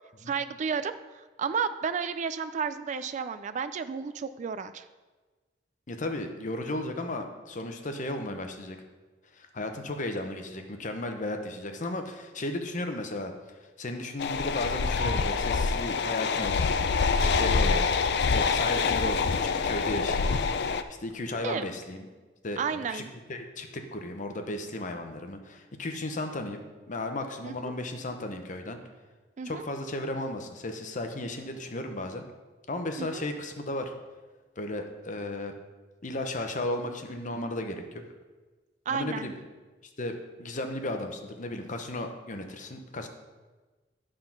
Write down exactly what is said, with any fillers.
Saygı duyarım. Ama ben öyle bir yaşam tarzında yaşayamam ya. Bence ruhu çok yorar. Ya tabii yorucu olacak ama sonuçta şey olmaya başlayacak. Hayatın çok heyecanlı geçecek. Mükemmel bir hayat yaşayacaksın ama şey de düşünüyorum mesela. Senin düşündüğün gibi de bazen bir şey olacak. Sessiz bir hayatın olacak. Şey böyle. İşte sahil kenarı olsun. Küçük bir köyde yaşayayım. İşte iki üç hayvan Evet. besleyeyim. İşte Aynen. küçük bir şey- çiftlik kurayım. Orada besleyeyim hayvanlarımı. iki üç insan tanıyayım. Yani Hı maksimum on hı. on beş insan tanıyayım köyden. Hı Çok hı. fazla çevrem olmasın. Sessiz sakin yaşayayım diye düşünüyorum bazen. Ama Hı mesela hı. şey kısmı da var. Böyle e, illa şaşalı olmak için ünlü olmana da gerek yok. Ama ne Aynen. bileyim işte gizemli bir adamsındır. Ne bileyim kasino yönetirsin. Kas